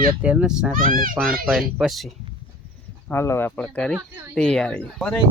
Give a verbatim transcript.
અત્યારે નથી નાખવાની પાણી પાઈને પછી હાલો આપણે કરી તૈયારી.